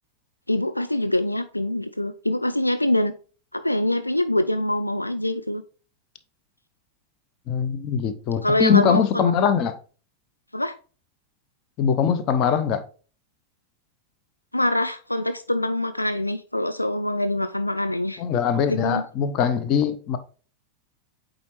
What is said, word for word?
Ibu pasti juga nyiapin gitu, ibu pasti nyiapin dan apa ya, nyiapinnya buat yang mau-mau aja gitu. Hmm, gitu. Kalau Tapi yang ibu nggak kamu mau suka marah nggak? apa? Ibu kamu suka marah nggak? Marah konteks tentang makanan ini, kalau seumpama nggak dimakan makanannya. Oh, nggak beda, bukan. Jadi ma-